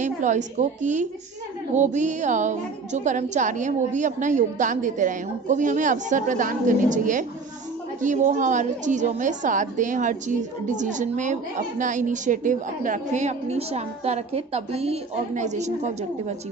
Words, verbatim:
employees को कि वो भी जो कर्मचारी हैं वो भी अपना योगदान देते रहें, उनको भी हमें अवसर प्रदान करने चाहिए कि वो हर चीज़ों में साथ दें, हर चीज़ डिसीजन में अपना इनिशिएटिव अपना रखें, अपनी क्षमता रखें, तभी ऑर्गेनाइजेशन का ऑब्जेक्टिव अचीव